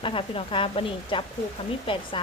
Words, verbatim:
นะคะพี่น้องคะวันนี้จับคู่ค่ะมีแปดสาม